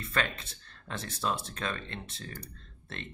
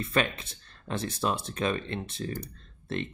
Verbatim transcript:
effect as it starts to go into the